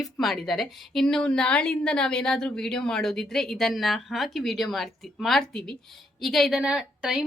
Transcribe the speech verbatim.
Gift ಮಾಡಿದ್ದಾರೆ. ಇನ್ನು ನಾಳಿಂದ ನಾವೇನಾದರೂ ವಿಡಿಯೋ ಮಾಡೋದಿದ್ರೆ ಇದನ್ನು ಹಾಕಿ ವಿಡಿಯೋ ಮಾಡ್ತಿ ಮಾಡ್ತೀವಿ ಈಗ ಇದನ್ನು ಟ್ರೈ